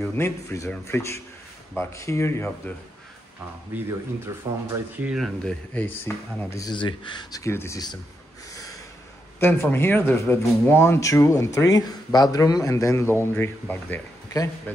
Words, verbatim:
you need, freezer and fridge back here. You have the uh, video interphone right here and the A C. I know this is a security system. Then from here, there's bedroom one, two, and three, bathroom, and then laundry back there. Okay.